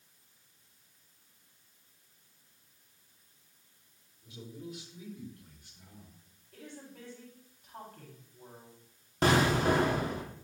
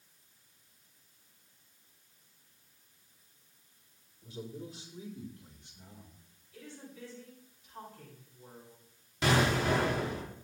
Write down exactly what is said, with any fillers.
It was a little sleepy place now. It is a busy talking world.